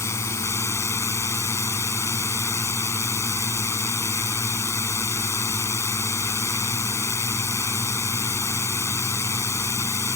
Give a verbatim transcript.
(no speech)